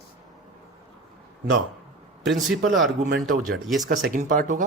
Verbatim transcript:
Now principal argument of Z, ये इसका second part होगा।